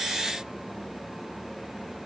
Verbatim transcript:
(no speech)